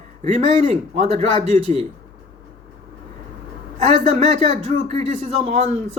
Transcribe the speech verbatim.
remaining on the drive duty. As the matter drew criticism on